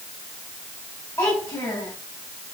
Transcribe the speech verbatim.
Eight.